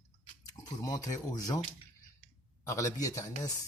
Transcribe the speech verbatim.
pour montrer aux gens. أغلبية الناس